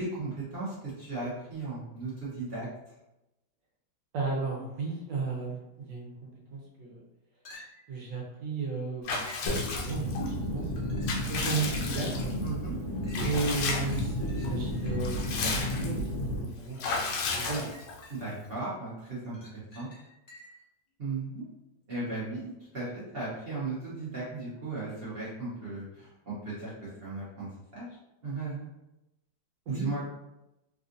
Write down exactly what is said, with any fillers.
Des compétences que tu as appris en autodidacte? Alors oui, heu, il y a une compétence que que j'ai appris, heu, effectivement, c'est plutôt en autodidacte Mmh mh. et il s'agit de de l'écriture notamment de de code. D'accord, très intéressant. Mmh mh. Et bah, oui, tout à fait, tu as appris en autodidacte du coup, heu, c'est vrai qu'on peut on peut dire que c'est un apprentissage. Dis-moi. Oui.